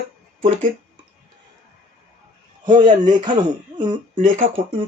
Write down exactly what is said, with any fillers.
पुलकित हों या लेखन हो, इन लेखक हों, इन